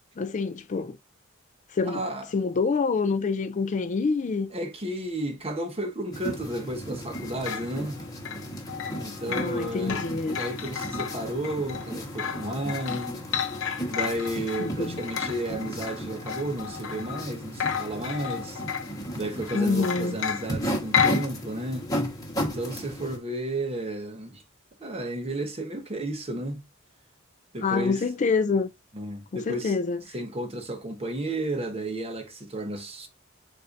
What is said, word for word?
Assim, tipo, você se Ah, mudou, não tem gente com quem ir? é que cada um foi para um canto depois com as faculdades, né? Ah, Então, entendi. daí quem se separou, cada um foi para um lado, daí praticamente a amizade acabou, não se vê mais, não se fala mais, daí foi fazendo outras Uhum. amizades com o tempo, né? Então, se for ver, ah, envelhecer meio que é isso, né? Ah, com Depois, certeza, com depois certeza. você encontra a sua companheira, daí ela que se torna